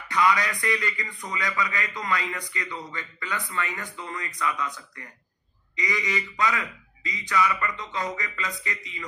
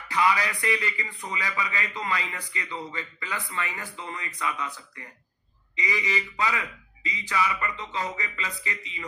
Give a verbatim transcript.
अठारह से लेकिन सोलह पर गए तो माइनस के दो हो गए, प्लस माइनस दोनों एक साथ आ सकते हैं। ए एक पर, बी चार पर तो कहोगे प्लस के तीन